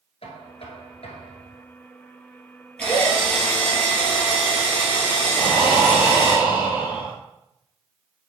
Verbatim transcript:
(no speech)